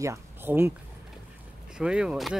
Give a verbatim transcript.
呀，红，所以我这